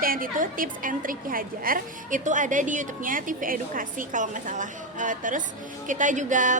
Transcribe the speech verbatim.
Yang itu tips and trick Ki Hajar itu ada di YouTube-nya T V Edukasi kalau nggak salah. Uh, terus kita juga